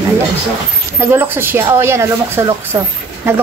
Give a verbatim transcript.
Naglulukso siya. Oh, yan, lumukso-lukso.